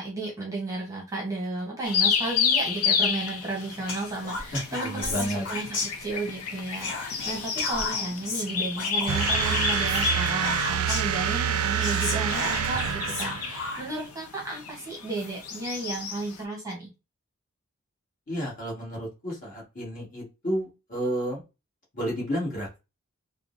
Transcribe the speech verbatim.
Ini mendengar Kakak dalam apa ya, nostalgia gitu ya, permainan tradisional sama teman-teman Bagus waktu banget. masa kecil gitu ya. Nah tapi kalau misalnya nih dibandingkan dengan permainan modern sekarang, sekarang kan udah yang namanya gadget yang ada gitu kan. Menurut Kakak apa sih bedanya yang paling terasa nih? Iya, kalau menurutku saat ini itu, eee, boleh dibilang gerak.